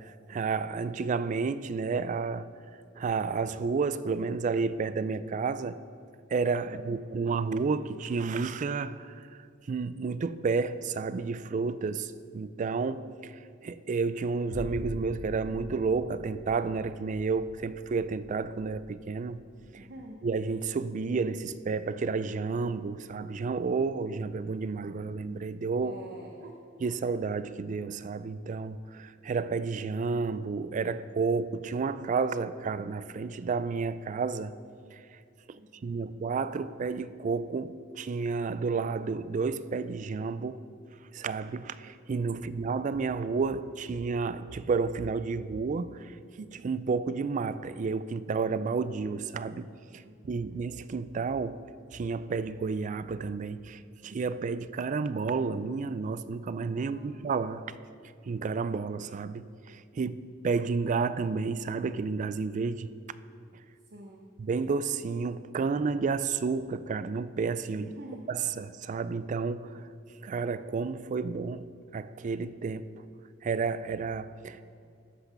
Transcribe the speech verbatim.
Ah, antigamente, né, a a as ruas, pelo menos ali perto da minha casa, era uma rua que tinha muita hum, muito pé, sabe, de frutas. Então, eh, eu tinha uns amigos meus que era muito louco, atentado, não era que nem eu, sempre fui atentado quando era pequeno. E a gente subia nesses pés para tirar jambo, sabe? Jambo, oh, jambo é bom demais, agora eu lembrei, deu que saudade que deu, sabe? Então, era pé de jambo, era coco, tinha uma casa, cara, na frente da minha casa, tinha quatro pés de coco, tinha do lado dois pés de jambo, sabe? E no final da minha rua tinha, tipo, era um final de rua e tinha um pouco de mata, e aí o quintal era baldio, sabe? E nesse quintal tinha pé de goiaba também, tinha pé de carambola, minha nossa, nunca mais nem ouvi falar em carambola, sabe? E pé de ingá também, sabe? Aquele ingazinho verde, Sim. bem docinho, cana de açúcar, cara, no pé assim, de roça, sabe? Então, cara, como foi bom aquele tempo. Era, era